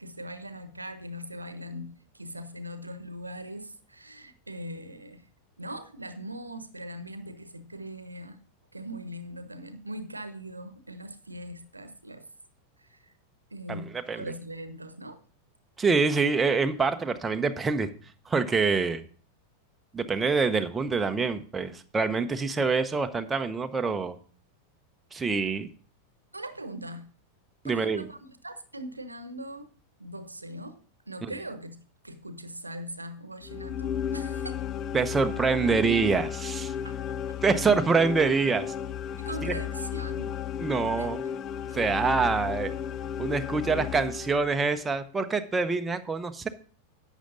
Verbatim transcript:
que se bailan acá, que no se bailan quizás en otros lugares, eh, ¿no? La atmósfera, el ambiente que se crea, que es muy lindo también, muy cálido en las fiestas, las, También eh, los depende. eventos, ¿no? Sí, sí, e- en parte, pero también depende, porque depende de- del junte también, pues realmente sí se ve eso bastante a menudo, pero sí, Una pregunta, por dime, ejemplo, dime. cuando estás entrenando boxeo, no Ujú. creo que, que escuches salsa o vallenato. Te sorprenderías, te sorprenderías. Sí, Una canción. no, o sea, eh, uno escucha las canciones esas, porque te vine a conocer.